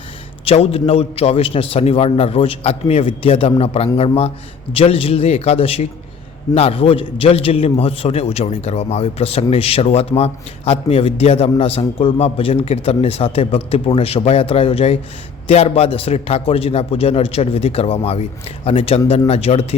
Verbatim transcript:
ચૌદ નવ ચોવીસને શનિવારના રોજ આત્મીય વિદ્યાધામના પ્રાંગણમાં જલઝીલની એકાદશીના રોજ જલઝીલની મહોત્સવની ઉજવણી કરવામાં આવી। પ્રસંગની શરૂઆતમાં આત્મીય વિદ્યાધામના સંકુલમાં ભજન કીર્તનની સાથે ભક્તિપૂર્ણ શોભાયાત્રા યોજાઈ। ત્યારબાદ શ્રી ઠાકોરજીના પૂજન અર્ચન વિધિ કરવામાં આવી અને ચંદનના જળથી